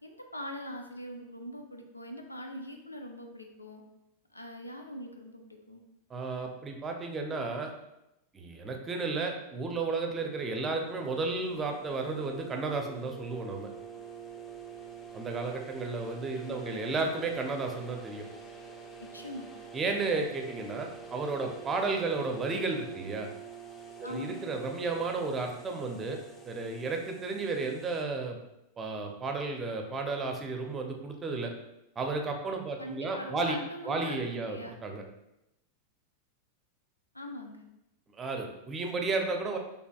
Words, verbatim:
எந்த பாடல் ஆசிரியர் உங்களுக்கு ரொம்ப பிடிக்கும்? எந்த பாடல் இயக்குனர் ரொம்ப பிடிக்கும்? அ யார் உங்களுக்கு ரொம்ப பிடிக்கும்? ஆ அப்படி பார்த்தீங்கன்னா, எனக்குன்னு இல்ல, ஊர்ல உலகத்தில இருக்கிற எல்லாருக்குமே முதல் வார்த்தை வர்றது வந்து கண்ணதாசன் தான் சொல்லுவோம் நாம. அந்த காலகட்டங்கள்ல வந்து இருந்தவங்க எல்லாருக்குமே கண்ணதாசன் தான் தெரியும். நிச்சயமா. ஏன்னு கேட்டீங்கன்னா, அவரோட பாடல்களோட வரிகள் இருக்கு இல்லையா? அதில ஆமா. இருக்கிற ரம்யமான ஒரு அர்த்தம் வந்து, வேற எனக்கு தெரிஞ்சு வேற எந்த பா பாடல் பாடல் ஆசிரியரும் வந்து குடுத்ததில்ல. அவருக்கு அப்பனும் பார்த்தீங்கன்னா, கண்டிப்பா. அந்த வாலி, அர்த்தமும் வாலி இருக்கு ஐயா இல்லையா? குடுத்தாங்க. ஆமாங்க. அது புரியும்படியா இருந்தா கூட